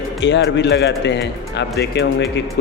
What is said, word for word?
A R भी लगाते हैं। आप देखे होंगे कि